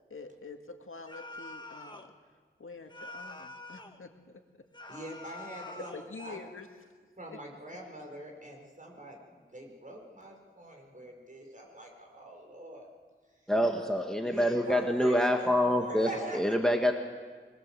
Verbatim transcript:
it, it's a quality uh, wear to own. Yes, I had some for years from my grandmother, and somebody, they broke my Corningware dish. I'm like, oh Lord. Oh, so anybody who got the new iPhone, anybody got